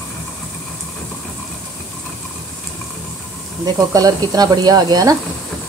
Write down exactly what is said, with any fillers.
देखो कलर कितना बढ़िया आ गया ना।